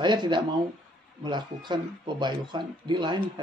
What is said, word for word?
saya tidak mau melakukan pembayokan di lain